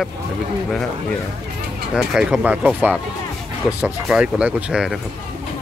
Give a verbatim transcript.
ไปดูนะฮะเนี่ยนะใครเข้ามาก็ฝากกด ซับสไครบ์ กดไลค์กดแชร์นะครับ